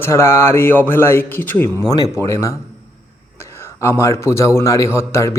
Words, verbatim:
ছাড়া আর এই অবহেলায় কিছুই মনে পড়ে না। আমার পূজা ও নারী হত্যার